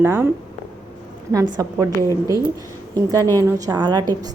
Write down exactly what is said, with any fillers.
నన్ను సపోర్ట్ చేయండి. ఇంకా నేను చాలా టిప్స్